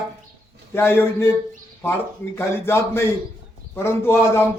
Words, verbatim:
त्या योजनेत फार मी खाली जात नाही, परंतु आज आम